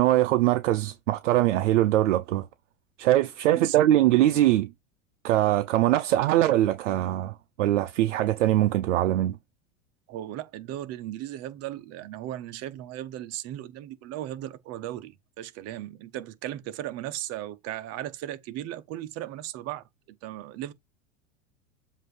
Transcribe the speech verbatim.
ان هو ياخد مركز محترم يأهله لدوري الابطال. شايف شايف بس الدوري الانجليزي ك... كمنافسة اعلى ولا ك ولا في حاجة تانية ممكن تبقى اعلى منه؟ هو لا، الدوري الانجليزي هيفضل، يعني هو انا شايف ان هو هيفضل السنين اللي قدام دي كلها وهيفضل اقوى دوري، مفيش كلام. انت بتتكلم كفرق منافسه وكعدد فرق كبير، لا كل الفرق منافسه لبعض. انت